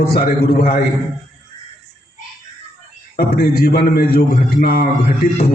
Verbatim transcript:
बहुत सारे गुरु भाई अपने जीवन में जो घटना घटित